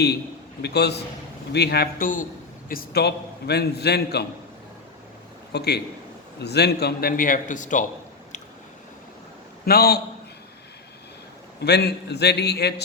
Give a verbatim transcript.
because we have to stop when Zen come. Okay, Zen come, then we have to stop. Now when Z E H